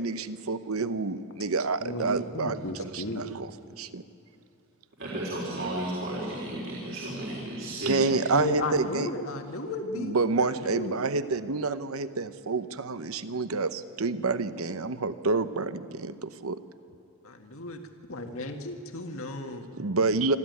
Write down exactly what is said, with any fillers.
niggas she fuck with who, nigga, I, I, I, I agree with you, she not confident shit. Gang, I hit that game. But March, hey, but I hit that, do not know I hit that four times and she only got three bodies, gang. I'm her third body, gang. What the fuck? I knew it. My man, she too known. But you